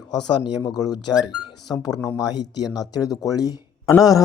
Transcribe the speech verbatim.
ಹೊಸ ನಿಯಮಗಳು ಜಾರಿ. ಸಂಪೂರ್ಣ ಮಾಹಿತಿಯನ್ನು ತಿಳಿದುಕೊಳ್ಳಿ. ಅನರ್ಹ